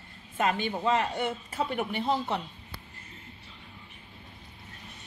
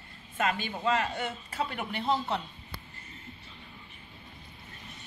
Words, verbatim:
สามีบอกว่าเออเข้าไปหลบในห้องก่อน